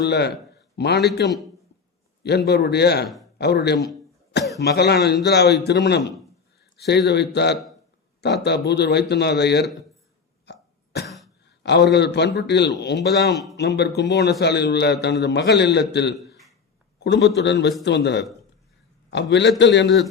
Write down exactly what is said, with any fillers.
உள்ள மாணிக்கம் என்பவருடைய அவருடைய மகளான இந்திராவை திருமணம் செய்து வைத்தார் தாத்தா பூதூர் வைத்தியநாத ஐயர். அவர்கள் பண்ருட்டியில் ஒன்பதாம் நம்பர் கும்பகோண சாலையில் உள்ள தனது மகள் இல்லத்தில் குடும்பத்துடன் வசித்து வந்தனர். அவ்வில்லத்தில் எனது